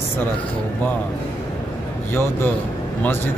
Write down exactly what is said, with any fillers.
Sara Tawba Yoda Masjid